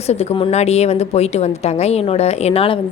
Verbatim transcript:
வருஷத்துக்கு முன்னாடியே வந்து போயிட்டு வந்துட்டாங்க. என்னோட என்னால் வந்து